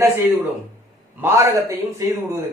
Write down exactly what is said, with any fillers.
என்ன செய்துவிடும்? மாரகத்தையும் செய்து விடுவது.